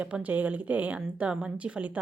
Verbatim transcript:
జపం చేయగలిగితే అంత మంచి ఫలితాలు